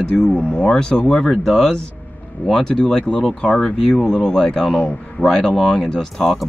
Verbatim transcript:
do more. So whoever does want to do like a little car review, a little like, I don't know, ride along and just talk about